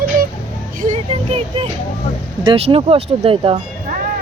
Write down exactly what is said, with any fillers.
ದರ್ಶನಕ್ಕೂ ಅಷ್ಟು ಉದ್ದ ಆಯ್ತಾ?